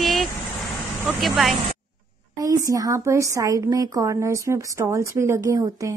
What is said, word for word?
Okay bye. Guys यहाँ पर side में कॉर्नर्स में स्टॉल्स भी लगे होते हैं।